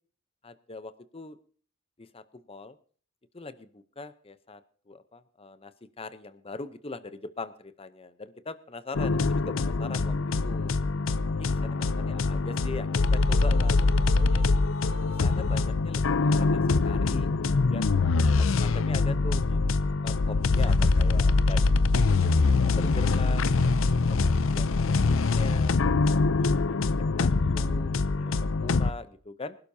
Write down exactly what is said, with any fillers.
Ada waktu itu di satu mall, itu lagi buka kayak satu apa, eee, nasi kari yang baru gitulah dari Jepang ceritanya dan kita penasaran, aku juga penasaran waktu itu. Ih, di sana masakannya apa aja sih? Akhirnya kita cobalah dan taunya di sana banyaknya lebih ke arah nasi kari, kemudian macam-macamnya ada tuh di apa, topping-nya ada kayak daging burger lah, kemudian ada steak-nya, kemudian chicken katsu, kemudian tempura gitu kan.